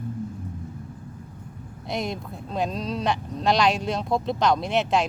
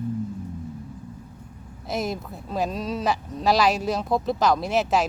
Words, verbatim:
ไอ้เหมือนนลัยเรืองภพหรือเปล่าไม่แน่ใจ